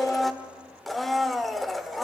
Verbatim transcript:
(no speech)